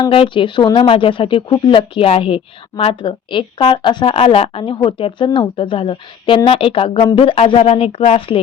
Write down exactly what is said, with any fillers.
सांगायचे सोनं माझ्यासाठी खूप लकी आहे. मात्र एक काळ असा आला आणि होत्याचं नव्हतं झालं. त्यांना एका गंभीर आजाराने ग्रासले